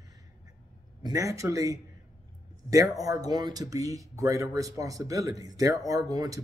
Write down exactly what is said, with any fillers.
naturally, there are going to be greater responsibilities. There are going to